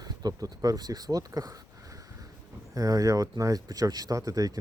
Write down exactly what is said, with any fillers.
Тобто тепер у всіх сводках, я от навіть почав читати деякі